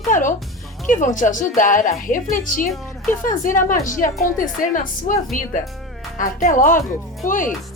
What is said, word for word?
Tarô, que vão te ajudar a refletir e fazer a magia acontecer na sua vida. Até logo! Fui!